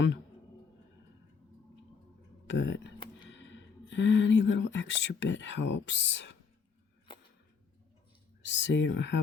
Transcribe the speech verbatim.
but any little extra bit helps. So you don't have